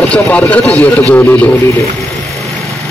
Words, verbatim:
ബർക്കത്ത് ചെയ്യട്ടെ ജോലിയിൽ.